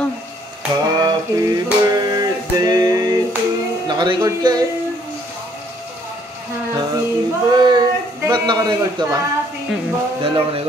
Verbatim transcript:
Happy birthday to... Naka-record ka eh. Happy birthday. Ba't naka-record ka ba? Mm-mm. Dalawang record.